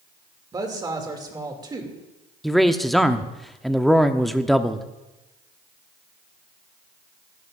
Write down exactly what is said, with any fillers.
Buzzsaws are small too. He raised his arm, and the roaring was redoubled.